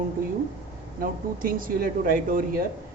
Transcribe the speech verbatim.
to you. Now two things you will have to write over here.